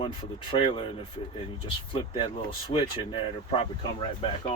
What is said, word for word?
one for the trailer, and if it, and you just flip that little switch in there, it'll probably come right back on.